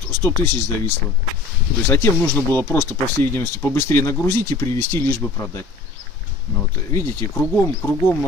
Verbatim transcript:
сто тысяч зависло. То есть, а тем нужно было просто, по всей видимости, побыстрее нагрузить и привезти, лишь бы продать. Вот, видите, кругом, кругом